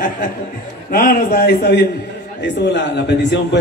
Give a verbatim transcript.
No, no, está, está bien. Eso la, la petición pues.